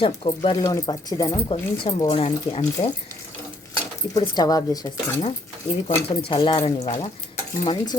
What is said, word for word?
కొబ్బరిలోని పచ్చిదనం కొంచెం పోవడానికి అంతే. ఇప్పుడు స్టవ్ ఆఫ్ చేసేస్తున్నా. ఇవి కొంచెం చల్లారనివ్వాలా. మంచి